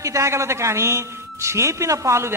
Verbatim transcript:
తేగలదు కానీ చేపిన పాలు